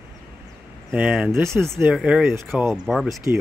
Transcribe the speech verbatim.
And this is their area. It's called Barbasquillo.